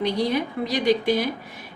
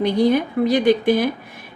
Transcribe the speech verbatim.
नहीं है। हम ये देखते हैं